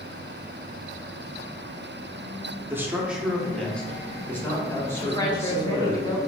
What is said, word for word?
The structure of the text is not done certain simply.